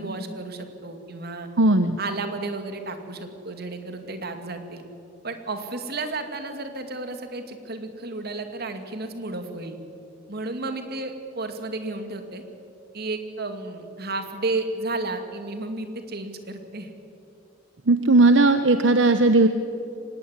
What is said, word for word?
Wash करू शकतो किंवा हो ना. आलामध्ये वगैरे टाकू शकतो, जेणेकरून ते डाग जातील. पण ऑफिसला जाताना जर त्याच्यावर असं काही चिखल-बिख्खल उडाला, तर आणखीनच मूड ऑफ होईल. म्हणून मग मी ते पर्समध्ये घेऊन ठेवते, की एक अं, हाल्फ डे झाला, की मी मग मी ते चेंज करते. मग तुम्हाला एखादा असा दिवस